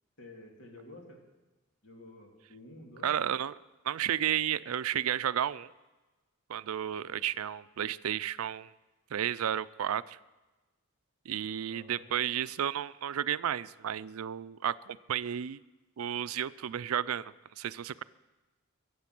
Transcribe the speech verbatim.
Você jogou? Você jogou o um, o dois? Cara, eu não, não cheguei, eu cheguei a jogar um quando eu tinha um PlayStation três ou era o quatro. E Ah, depois disso eu não, não joguei mais, mas eu acompanhei os YouTubers jogando. Eu não sei se você conhece.